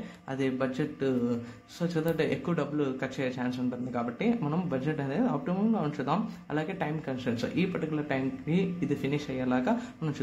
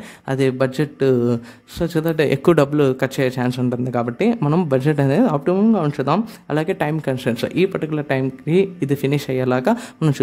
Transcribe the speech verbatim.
అది budget so చదివితే ఎక్కువ డబ్బులు ఖర్చు అయ్యే ఛాన్స్ ఉంటుంది కాబట్టి మనం బడ్జెట్ అనేది ఆప్టిమమ్గా ఉంచుదాం. అలాగే టైం కన్స్ట్రెంట్స్, ఈ పర్టికులర్ టైంకి ఇది ఫినిష్ అయ్యేలాగా మనం